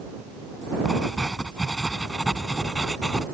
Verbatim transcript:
(no speech)